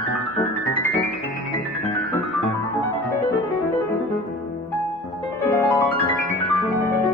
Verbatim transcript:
(no speech)